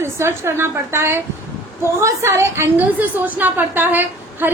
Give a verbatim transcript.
Research करना पड़ता है, बहुत सारे एंगल से सोचना पड़ता है।